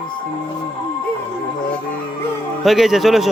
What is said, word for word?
হয়ে গেছে, চলে এসো।